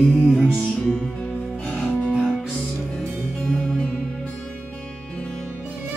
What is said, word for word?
σου.